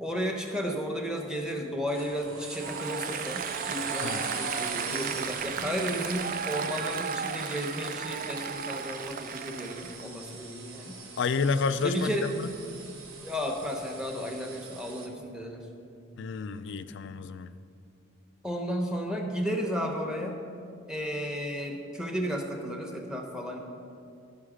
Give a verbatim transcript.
Oraya çıkarız. Orada biraz gezeriz. Doğayla biraz iç içe takılırsak da. Karadeniz'in ormanların içinde gezme işi kesinlikle teşekkür ederim. Olası yani. Ayıyla karşılaşmak kere... mı? Ya ben sen rahat ol. Ayıların hepsini avladık şimdi dediler. Hmm, iyi tamam o zaman. Ondan sonra gideriz abi oraya. Ee, köyde biraz takılırız. Etraf falan